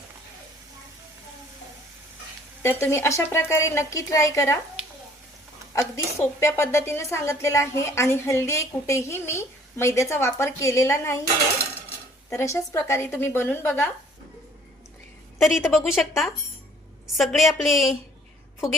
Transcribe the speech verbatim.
तर तुम्ही अशा प्रकारे नक्की ट्राय करा। अगदी सोप्या पद्धतीने सांगितलेलं आहे आणि हल्ली कुठेही मी मैद्याचा वापर केलेला नाही आहे। तर अशाच प्रकारे तुम्ही बनवून बघा। तर इथं बघू शकता सगळे आपले